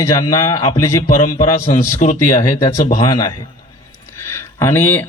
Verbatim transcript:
ज्यांना आपली जी परंपरा संस्कृती आहे त्याचं भान आहे आणि